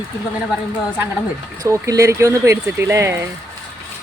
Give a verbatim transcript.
ഇങ്ങനെ പറയുമ്പോൾ സങ്കടം വരും. ചോക്കില്ലേരിക്കുമെന്ന് പേടിച്ചിട്ടില്ലേ?